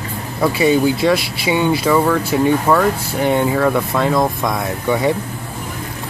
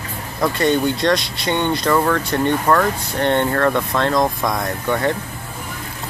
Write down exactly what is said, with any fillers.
Okay, we just changed over to new parts, and here are the final five. Go ahead.